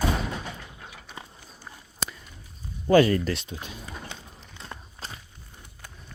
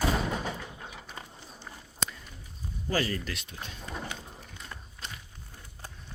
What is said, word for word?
Лежить десь тут.